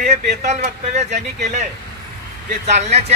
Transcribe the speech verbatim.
हे बेताल वक्तव्य ज्यांनी केलंय, जे जालन्याचे